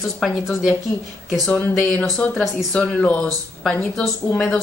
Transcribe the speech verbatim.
Estos pañitos de aquí que son de nosotras y son los pañitos húmedos